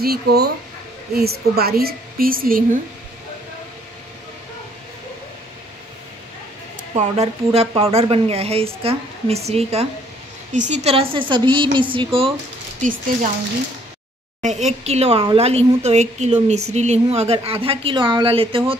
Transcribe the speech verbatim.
जी को इसको बारीक पीस ली हूँ। पाउडर पूरा पाउडर बन गया है इसका मिश्री का। इसी तरह से सभी मिश्री को पीसते जाऊंगी। मैं एक किलो आंवला ली हूँ तो एक किलो मिश्री ली हूँ। अगर आधा किलो आंवला लेते हो